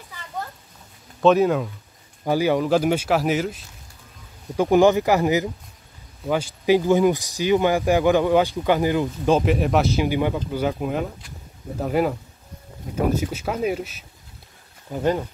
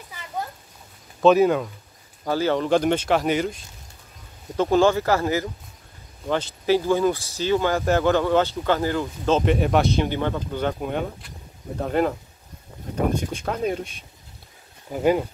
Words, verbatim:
Pode não. Ali, ó, o lugar dos meus carneiros. Eu tô com nove carneiros. Eu acho que tem duas no cio, mas até agora eu acho que o carneiro Doppler é baixinho demais para cruzar com ela. Mas tá vendo? Aqui é onde ficam os carneiros. Tá vendo?